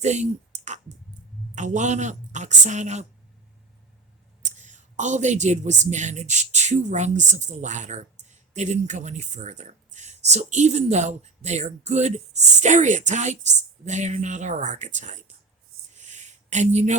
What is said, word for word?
thing, Alana, Oksana, all they did was manage two rungs of the ladder. They didn't go any further. So even though they are good stereotypes, they are not our archetype. And you know,